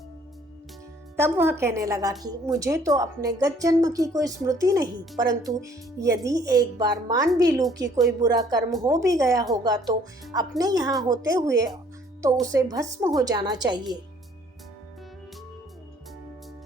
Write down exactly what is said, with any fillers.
तब वह कहने लगा कि मुझे तो अपने गत जन्म की कोई स्मृति नहीं, परंतु यदि एक बार मान भी लूं कि कोई बुरा कर्म हो भी गया होगा तो अपने यहाँ होते हुए तो उसे भस्म हो जाना चाहिए।